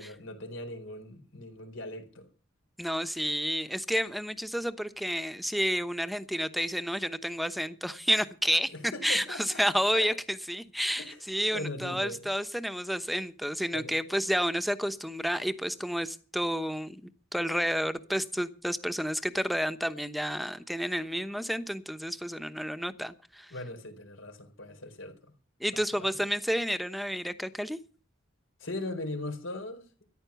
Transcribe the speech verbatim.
no, no tenía ningún, ningún dialecto. No, sí, es que es muy chistoso porque si un argentino te dice, no, yo no tengo acento, y uno, ¿qué? O sea, obvio que sí, sí, uno, Bueno, sí, todos, sí. todos tenemos acento, sino que pues ya uno se acostumbra y pues como es tu, tu alrededor, pues tu- las personas que te rodean también ya tienen el mismo acento, entonces pues uno no lo nota. Bueno, sí, tienes razón, puede ser cierto. ¿Y tus Pasa, papás pasa. también se vinieron a vivir acá a Cali? Sí, nos vinimos todos